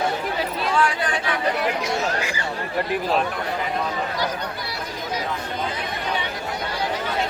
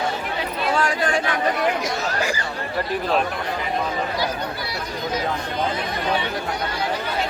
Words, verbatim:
ਗੱਡੀ ਬਣਾ